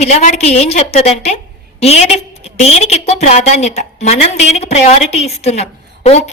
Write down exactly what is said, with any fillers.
పిల్లవాడికి ఏం చెప్తుందంటే ఏది దేనికి ఎక్కువ ప్రాధాన్యత, మనం దేనికి ప్రయారిటీ ఇస్తున్నాం. ఓకే